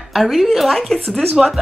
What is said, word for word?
I really like it. So this is what